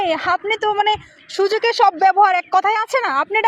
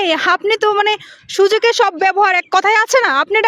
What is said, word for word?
আপনি তো মানে সুযোগের সব ব্যবহার এক কথায় আছে না, আপনি